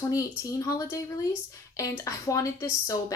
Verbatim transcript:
twenty eighteen holiday release, and I wanted this so